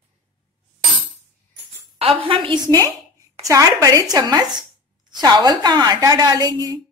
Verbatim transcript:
अब हम इसमें चार बड़े चम्मच चावल का आटा डालेंगे।